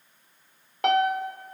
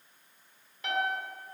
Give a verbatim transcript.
(no speech)